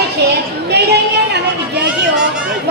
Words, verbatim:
છે જય જય નામે વિદ્યાર્થીઓ